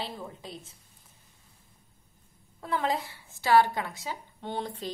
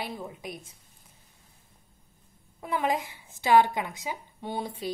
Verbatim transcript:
line voltage. നമ്മളെ star connection മൂന്ന് face